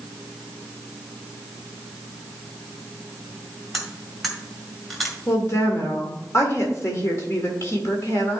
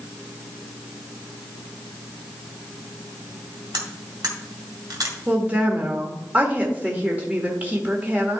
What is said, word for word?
Well, damn it all, I can't stay here to be the keeper, can I?